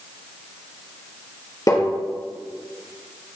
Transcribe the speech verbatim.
(no speech)